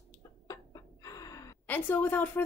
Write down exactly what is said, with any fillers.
And so without further